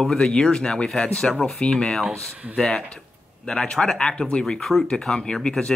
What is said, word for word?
Over the years now, we've had several females that that I try to actively recruit to come here because